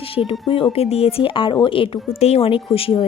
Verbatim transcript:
সেটুকুই ওকে দিয়েছি আর ও এটুকুতেই অনেক খুশি হয়েছে।